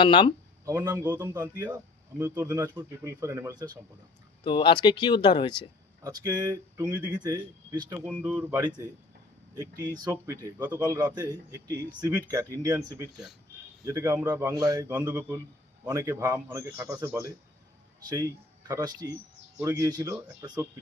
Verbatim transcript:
নাম? আমার নাম গৌতম তান্তিয়া, আমি উত্তর দিনাজপুর পিপল ফর অ্যানিমালসের সম্পাদক। তো আজকে কি উদ্ধার হয়েছে? আজকে টুঙ্গিদিঘিতে কৃষ্ণকুণ্ডুর বাড়িতে একটি শোকপিটে গতকাল রাতে একটি সিভিট ক্যাট, ইন্ডিয়ান সিভিট ক্যাট, যেটাকে আমরা বাংলায় গন্ধগোকুল, অনেকে ভাম, অনেকে খাটাসে বলে, সেই খাটাসটি পড়ে গিয়েছিল একটা শোকপিটে।